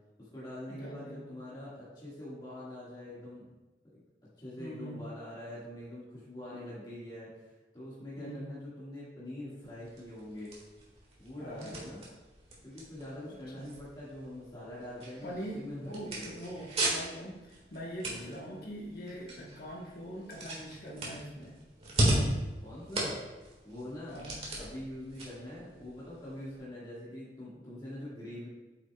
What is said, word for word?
उसको डालने के बाद जब तुम्हारा अच्छे से उबाल आ जाए, एकदम अच्छे से हम्म एकदम उबाल हम्म आ रहा है, तुम्हें एकदम खुशबू आने लग गई है, तो उसमें क्या हम्म, करना, जो तुमने पनीर फ्राई किए होंगे वो डाल हाँ। देना। क्योंकि इसमें ज़्यादा कुछ करना अच्छा, नहीं पड़ता, जो हम मसाला डाल रहे हैं पनीर उसी में भर वो के। वो मैं मैं ये पूछ रहा हूँ कि ये कॉर्नफ्लोर का यूज करना है इसमें। कॉर्नफ्लोर वो ना हाँ। अभी यूज़ नहीं करना है, वो बताओ कब यूज़ करना है। जैसे कि तुम तुमसे ना जो ग्रेवी